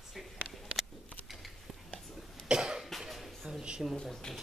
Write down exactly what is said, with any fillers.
I will shimmer that.